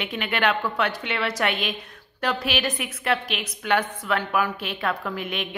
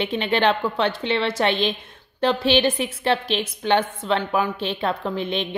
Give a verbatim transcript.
लेकिन अगर आपको फज फ्लेवर चाहिए तो फिर six cup cakes plus one pound cake आपको मिलेगा